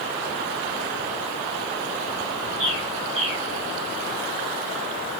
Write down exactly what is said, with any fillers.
(no speech)